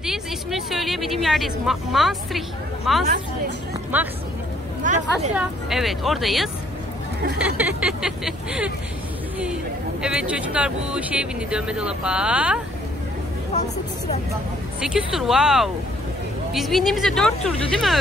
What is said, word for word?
Biz ismini söyleyemediğim yerdeyiz. Ma Maastricht. Maastricht. Maastricht. Evet, oradayız. Evet çocuklar, bu şeye bindi, dönme dolaba. sekiz tur. sekiz tur, wow. Biz bindiğimizde dört turdu değil mi?